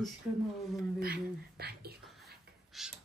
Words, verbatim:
Kuşkan oğlum benim. Ben ilk olarak